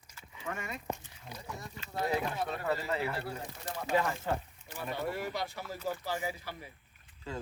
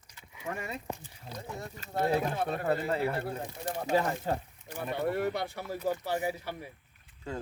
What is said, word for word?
সামনে